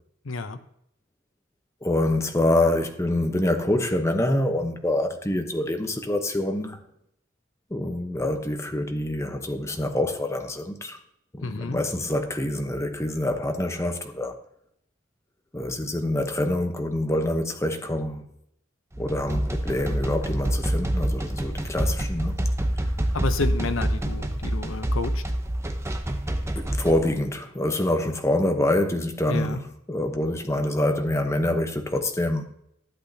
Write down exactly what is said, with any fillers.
Ja. Und zwar, ich bin bin ja Coach für Männer und berate die in so Lebenssituationen, ähm, ja, die für die halt so 'n bisschen herausfordernd sind. Mhm. Meistens ist es halt Krisen, ne? Krisen in der Partnerschaft oder, äh, sie sind in der Trennung und wollen damit zurechtkommen oder haben 'n Problem, überhaupt jemanden zu finden, also das sind so die klassischen, ne? Aber es sind Männer, die du die du, äh, coacht? Vorwiegend. Also, es sind auch schon Frauen dabei, die sich Ja. dann äh, obwohl sich meine Seite mehr an Männer richtet, trotzdem